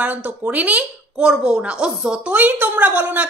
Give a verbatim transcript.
কারণ তো করিনি, করবও না। ও যতই তোমরা বলো না